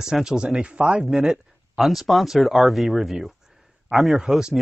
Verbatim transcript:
essentials in a five-minute, unsponsored R V review. I'm your host, Neil.